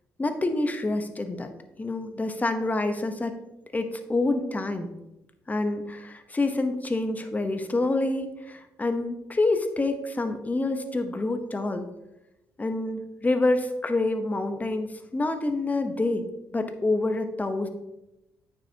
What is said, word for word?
Nothing is rushed in that. You know, the sun rises at its own time, and seasons change very slowly, and trees take some years to grow tall, and rivers crave mountains not in a day but over a thousand.